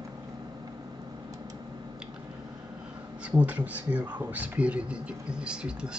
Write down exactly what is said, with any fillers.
Смотрим сверху, спереди действительно